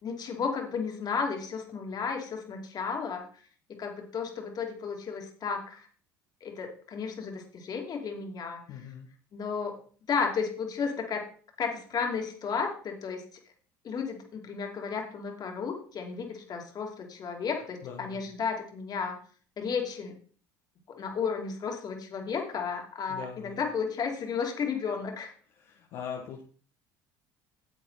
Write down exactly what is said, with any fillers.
ничего как бы не знала, и всё с нуля, и всё сначала. И как бы то, что в итоге получилось так, это, конечно же, достижение для меня. Мгм. Но да, то есть получилась такая какая-то странная ситуация. То есть люди, т например, говорят со мной по-русски, они видят, что я взрослый человек, то есть Да. они ожидают от меня речи на уровне взрослого человека, а Да, иногда да. получается немножко ребёнок. А, пол